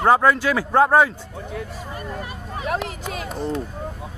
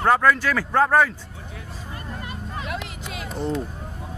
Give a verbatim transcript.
Wrap round, Jamie. Wrap round. Oh.